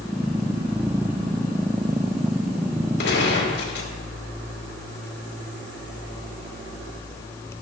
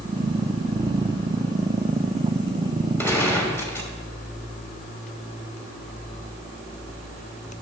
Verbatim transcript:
(no speech)